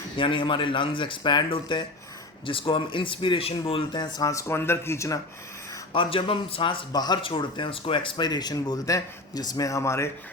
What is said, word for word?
यानी हमारे lungs expand होते हैं, जिसको हम इंस्पिरेशन बोलते हैं, सांस को अंदर खींचना, और जब हम सांस बाहर छोड़ते हैं उसको एक्सपायरेशन बोलते हैं, जिसमें हमारे